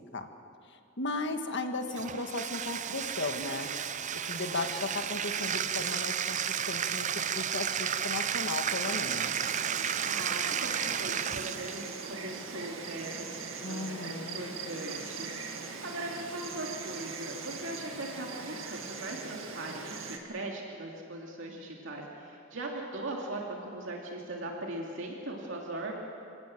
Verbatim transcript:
Tá. Mas ainda assim é um processo em construção, né. Esse debate já está acontecendo de forma mais consistente no circuito artístico nacional, pelo menos. Ah, que bom que pelo menos isso resolver, é Uhum. importante. Agora me fala uma coisa, você acha que essa busca por mais transparência e crédito nas exposições digitais já mudou a forma como os artistas apresentam suas obras?